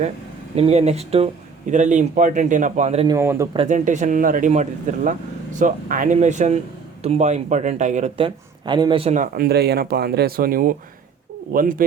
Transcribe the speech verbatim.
ನಿಮಗೆ ನೆಕ್ಸ್ಟು ಇದರಲ್ಲಿ ಇಂಪಾರ್ಟೆಂಟ್ ಏನಪ್ಪ ಅಂದರೆ ನೀವು ಒಂದು ಪ್ರೆಸೆಂಟೇಷನ್ನ ರೆಡಿ ಮಾಡಿರ್ತೀರಲ್ಲ, ಸೊ ಆ್ಯನಿಮೇಷನ್ ತುಂಬ ಇಂಪಾರ್ಟೆಂಟ್ ಆಗಿರುತ್ತೆ. ಆ್ಯನಿಮೇಷನ್ ಅಂದರೆ ಏನಪ್ಪ ಅಂದರೆ, ಸೊ ನೀವು ಒಂದು ಪೇಜ್